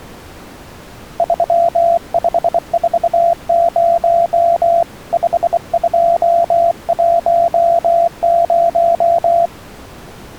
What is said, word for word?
(no speech)